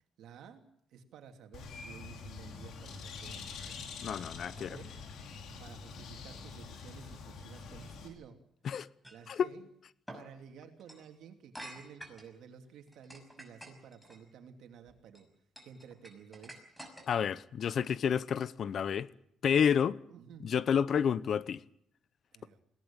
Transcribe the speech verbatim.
La A es para saber si hoy es un buen día para invertir en mujer. No, no, nada que ver. Para justificar tus decisiones impulsivas con estilo. La C, para ligar con alguien que cree en el poder de los cristales. Y la C para absolutamente nada, pero qué entretenido es. A ver, yo sé que quieres que responda B, pero yo te lo pregunto a ti.